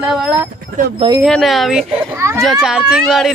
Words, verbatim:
વાળા તો ભાઈ હે ને આવી જો ચાર્જિંગ વાળી